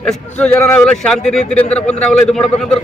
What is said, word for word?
ಎಷ್ಟು ಜನ ನಾವೆಲ್ಲ ಶಾಂತಿ ರೀತಿಯಿಂದ ಕುಂದ್ರೆ ನಾವೆಲ್ಲ ಇದು ಮಾಡ್ಬೇಕಂದ್ರೆ